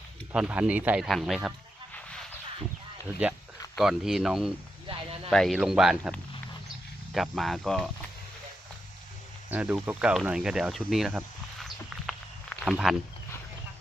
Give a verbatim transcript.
พรพันธุ์นี้ใส่ถังเลยครับจะก่อนที่น้องไปโรงพยาบาลครับกลับมาก็ดูเก่าๆหน่อยก็เดี๋ยวเอาชุดนี้แล้วครับทำพันธุ์